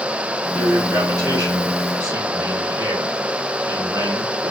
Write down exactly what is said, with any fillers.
your cavitation.